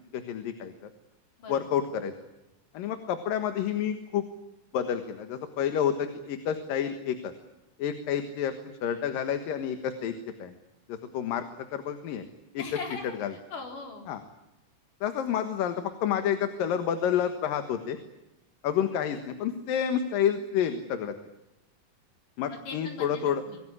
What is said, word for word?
इतकं हेल्दी खायचं, बरोबर. वर्कआउट करायचं. आणि मग कपड्यामध्येही मी खूप बदल केला. जसं पहिलं होतं की एकच स्टाईल एकच. एक टाईपचे आपण शर्ट घालायचे आणि एकच टाईपचे पॅन्ट. जसं तो मार्क झकरबर्ग नाही आहे, एकच टी-शर्ट घालतो. हो, हो. हां. तसंच माझं झालं होतं. फक्त माझ्या ह्याच्यात कलर बदलत राहत होते. अजून काहीच नाही. पण सेम स्टाईल सेम सगळं. मग मग ते मी पण थोडं, बदललं थोडं तुम्ही?